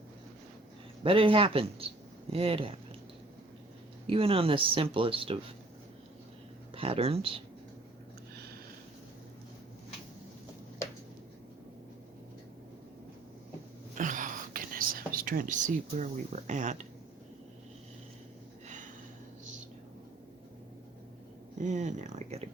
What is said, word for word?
But it happens. It happens. Even on the simplest of patterns. Oh, goodness. I was trying to see where we were at. And now I gotta